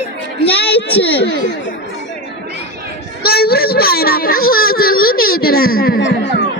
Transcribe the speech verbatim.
Ne için? Novruz bayramına hazırlık edirəm.